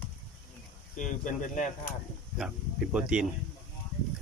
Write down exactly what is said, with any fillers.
คือเป็นเป็นแร่ธาตุครับเป็นโปรตีน